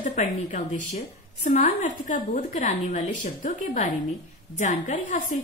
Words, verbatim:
पढ़ने का उद्देश्य समान अर्थ का बोध कराने वाले शब्दों के बारे में जानकारी हासिल